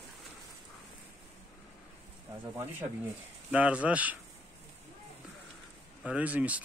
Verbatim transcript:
درزبانی شبینه درزش برای زمستون